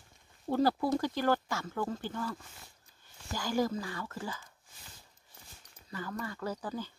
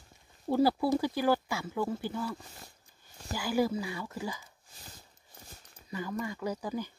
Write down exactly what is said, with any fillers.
อุณหภูมิคือจะลดต่ำลงพี่น้องย้ายเริ่มหนาวขึ้นแล้วหนาวมากเลยตอนนี้